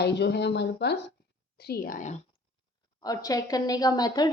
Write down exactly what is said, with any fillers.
आई जो है हमारे पास थ्री आया। और चेक करने का मेथड